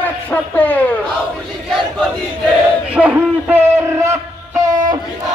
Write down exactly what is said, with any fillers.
একসাথে শহীদের রক্ত